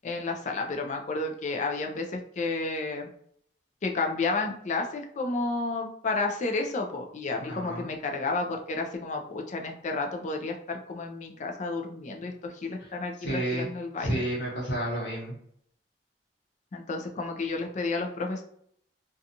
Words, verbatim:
en la sala, pero me acuerdo que había veces que, que cambiaban clases como para hacer eso, po, y a mí como que Ajá. me cargaba porque era así como, pucha, en este rato podría estar como en mi casa durmiendo y estos giles están aquí Sí, practicando el baile. sí, me pasaba lo mismo. Entonces como que yo les pedía a los profes